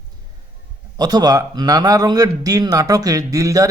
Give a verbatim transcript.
অথবা নানা রঙের দিন নাটকের দিলদার